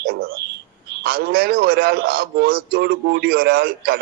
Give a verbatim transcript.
എന്നതാണ്. അങ്ങനെ ഒരാൾ ആ ബോധത്തോടു കൂടി ഒരാൾ കട